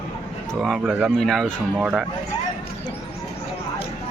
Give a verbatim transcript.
તો આપણે જમીને આવીશું મોડા.